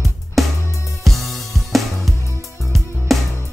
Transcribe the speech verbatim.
(no speech)